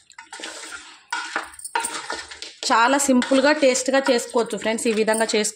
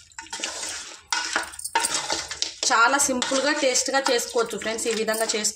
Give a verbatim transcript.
చాలా సింపుల్గా టేస్ట్గా చేసుకోవచ్చు ఫ్రెండ్స్. ఈ విధంగా చేసుకో